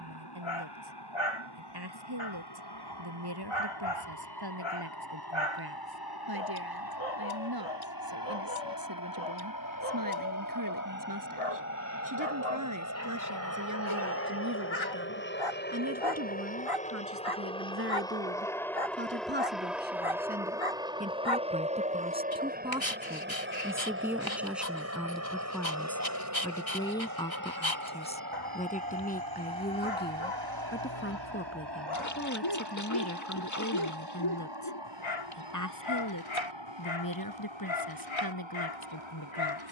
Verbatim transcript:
and looked. And as he looked, the mirror of the princess fell neglected into the grass. My dear aunt, I am not so innocent, said Winterbourne, smiling and curling his moustache. She didn't rise, blushing as a young lady of Geneva would have done, and yet Winterbourne, conscious that he had been very bold, thought it possible she were offended. In proper to pass too positive and severe a judgment on the performance or the playing of the actors, whether to make a eulogium or to find fault with him. The poet took the mirror from the old man and looked, and as he looked, the mirror of the princess fell neglected in the grass.